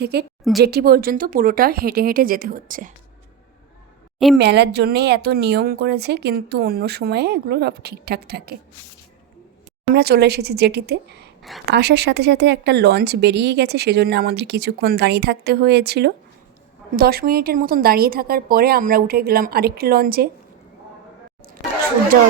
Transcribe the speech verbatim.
থেকে জেটি পর্যন্ত পুরোটা হেঁটে হেঁটে যেতে হচ্ছে। এই মেলার জন্যেই এত নিয়ম করেছে, কিন্তু অন্য সময়ে এগুলো সব ঠিকঠাক থাকে। আমরা চলে এসেছি জেটিতে। আসার সাথে সাথে একটা লঞ্চ বেরিয়ে গেছে, সেজন্য আমাদের কিছুক্ষণ দাঁড়িয়ে থাকতে হয়েছিল। দশ মিনিটের মতন দাঁড়িয়ে থাকার পরে আমরা উঠে গেলাম আরেকটি লঞ্চে। সূর্যাস্ত